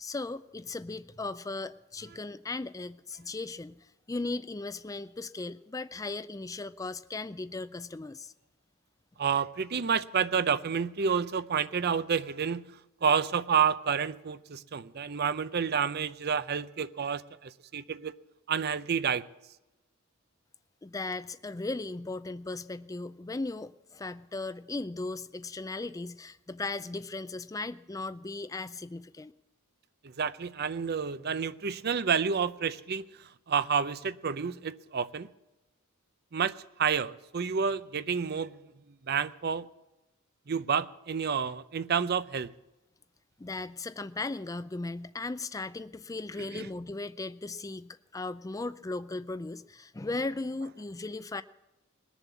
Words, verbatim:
So it's a bit of a chicken and egg situation. You need investment to scale, but higher initial cost can deter customers. Uh, pretty much, but the documentary also pointed out the hidden cost of our current food system, the environmental damage, the healthcare cost associated with unhealthy diets. That's a really important perspective. When you factor in those externalities, the price differences might not be as significant. Exactly, and uh, the nutritional value of freshly uh, harvested produce it's often much higher. So you are getting more bang for you buck in your in terms of health. That's a compelling argument. I'm starting to feel really motivated to seek out more local produce. Where do you usually find?